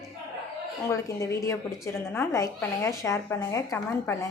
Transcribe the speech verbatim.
உங்களுக்கு இந்த video பிடிச்சிருந்தனா like பண்ணுங்கள், ஷேர் பண்ணுங்கள், கமெண்ட் பண்ணுங்கள்.